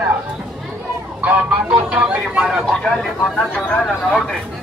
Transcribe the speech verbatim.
Con mango, chocri, maracuyá, limón natural a la orden.